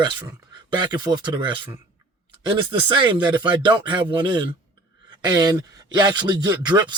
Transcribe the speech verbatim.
restroom, back and forth to the restroom. And it's the same that if I don't have one in and you actually get drips